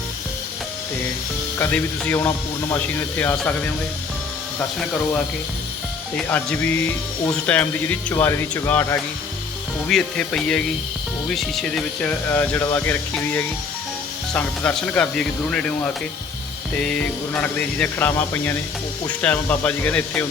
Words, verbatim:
ਤੇ ਕਦੇ ਵੀ ਤੁਸੀਂ ਆਉਣਾ ਪੂਰਨਮਾਸ਼ੀ ਨੂੰ ਇੱਥੇ ਆ ਸਕਦੇ ਹੋਗੇ, ਦਰਸ਼ਨ ਕਰੋ ਆ ਕੇ। ਤੇ ਅੱਜ ਵੀ ਉਸ ਟਾਈਮ ਦੀ ਜਿਹੜੀ ਚੁਬਾਰੇ ਦੀ ਚੁਗਾਠ ਹੈਗੀ ਉਹ ਵੀ ਇੱਥੇ ਪਈ ਹੈਗੀ, ਉਹ ਵੀ ਸ਼ੀਸ਼ੇ ਦੇ ਵਿੱਚ ਜੜਵਾ ਕੇ ਰੱਖੀ ਹੋਈ ਹੈਗੀ। ਸੰਗਤ ਦਰਸ਼ਨ ਕਰਦੀ ਹੈਗੀ ਦੂਰੋਂ ਨੇੜਿਓਂ ਆ ਕੇ। ਤੇ ਗੁਰੂ ਨਾਨਕ ਦੇਵ ਜੀ ਦੀਆਂ ਖੜਾਵਾਂ ਪਈਆਂ ਨੇ, ਉਹ ਕੁਛ ਟਾਈਮ ਬਾਬਾ ਜੀ ਕਹਿੰਦੇ ਇੱਥੇ